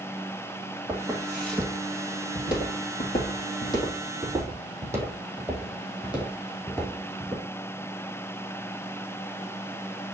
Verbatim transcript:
(no speech)